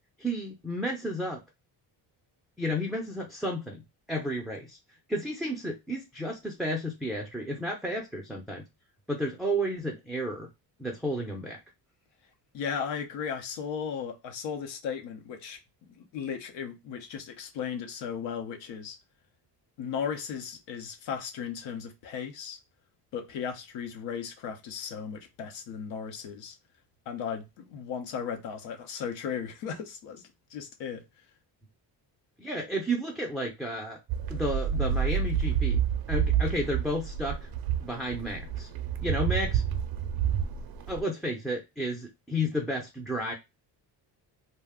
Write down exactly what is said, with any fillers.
He messes up you know, he messes up something every race because he seems to he's just as fast as Piastri, if not faster sometimes. But there's always an error that's holding him back. Yeah, I agree. I saw I saw this statement which literally which just explained it so well, which is Norris is is faster in terms of pace, but Piastri's racecraft is so much better than Norris's. And I once I read that, I was like, that's so true. that's that's just it. Yeah, if you look at like uh, the the Miami G P, okay, okay, they're both stuck behind Max. You know, Max. Uh, let's face it, is he's the best driver